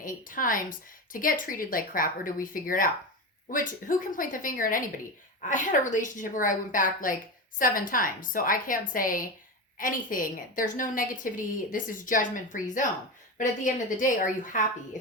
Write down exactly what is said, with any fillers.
eight times to get treated like crap, or do we figure it out? Which, who can point the finger at anybody? I had a relationship where I went back like seven times, so I can't say anything. There's no negativity. This is judgment-free zone. But at the end of the day, are you happy? If